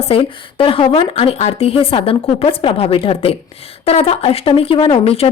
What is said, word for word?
असेल तर हवन आणि आरती हे साधन खूपच प्रभावी ठरते। तर आता अष्टमी किंवा नवमीच्या